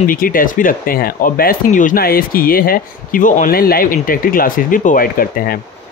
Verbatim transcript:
Weekly test भी रखते हैं और बेस्ट थिंग योजना आई ए एस की ये है कि वो ऑनलाइन लाइव इंटरेक्टिव क्लासेस भी प्रोवाइड करते हैं।